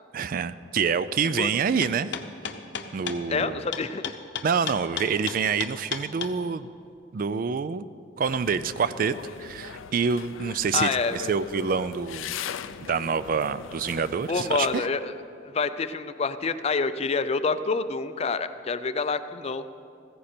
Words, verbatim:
Que é o que vem aí, né? É, eu não No... sabia. Não, não, ele vem aí no filme do... do... Qual é o nome deles? Quarteto. E eu não sei se Ah, esse vai ser o é. vilão do... da nova... dos Pô, Vingadores. Acho mano, que... eu- vai ter filme do quarteto? Aí, eu queria ver o Doctor Doom, cara. Quero ver Galactus, não.